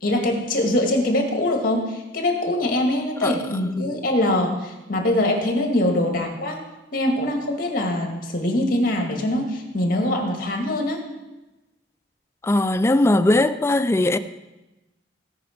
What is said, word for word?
Ý là cái chịu dựa trên cái bếp cũ được không? Cái bếp cũ nhà em ấy nó thể Ờ. hình chữ L, mà bây giờ em thấy nó nhiều đồ đạc quá, nên em cũng đang không biết là xử lý như thế nào để cho nó nhìn nó gọn và thoáng hơn á. Ờ, nếu mà bếp á, thì